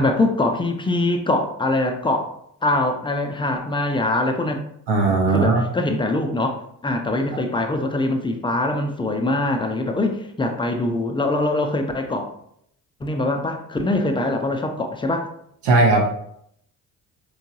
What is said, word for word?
แบบพวกเกาะพีพีเกาะอะไรนะเกาะอ่าวอะไรหาดมาหยาอะไรพวกนั้นอ่คือแบบาก็เห็นแต่รูปเนาะอ่าแต่ว่ายังไม่เคยไปเพราะรู้สึกว่าทะเลมันสีฟ้าแล้วมันสวยมากอะไรเงี้ยแบบเอ้ยอยากไปดูเราเราเราเราเคยไปเกาะพวกนี้มาบ้างปะคือน่าจะเคยไปแหละเพราะเราชอบเกาะใช่ปะใช่ครับ